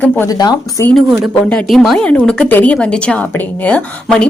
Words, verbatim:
போதுதான் சீனுவோட பொண்டாட்டி மாயான்னு உனக்கு தெரிய வந்துச்சா அப்படின்னு மணி